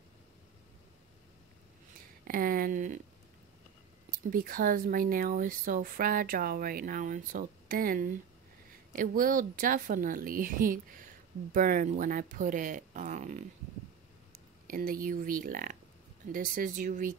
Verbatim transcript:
And because my nail is so fragile right now and so thin, it will definitely burn when I put it um, in the U V lamp. This is U V